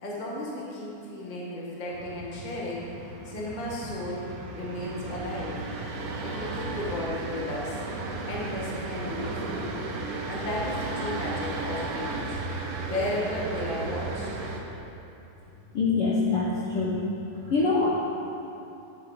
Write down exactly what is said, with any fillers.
As long as we keep feeling, reflecting, and sharing, cinema's soul remains alive. It will keep evolving with us, endlessly and beautifully. And that is the true magic of films, wherever they are watched. Yes, that's true. You know,